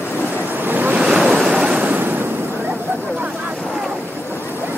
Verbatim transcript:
(no speech)